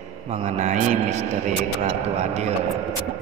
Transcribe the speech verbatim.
mengenai misteri Ratu Adil.